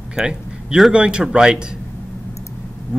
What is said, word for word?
Okay, you're going to write